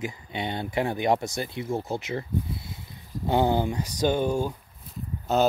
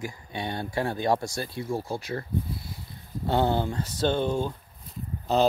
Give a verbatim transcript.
and kind of the opposite, hugelkultur. Um, so uh,